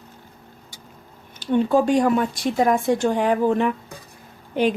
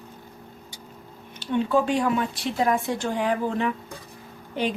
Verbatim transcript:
उनको भी हम अच्छी तरह से जो है वो ना एक